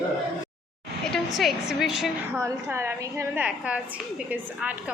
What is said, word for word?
এটা হচ্ছে এক্সিবিশন হলটা, আর আমি এখানে মধ্যে একা আছি বিকজ আর্ট